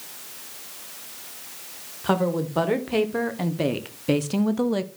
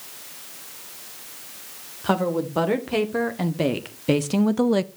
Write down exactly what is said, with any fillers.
Cover with buttered paper and bake, basting with the liquid.